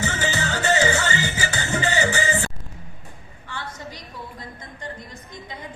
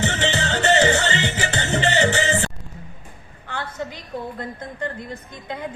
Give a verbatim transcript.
आप सभी को गणतंत्र दिवस की तह